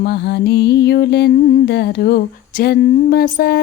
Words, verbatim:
మహనీయులెందరో జన్మ